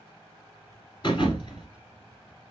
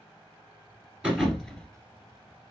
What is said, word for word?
(no speech)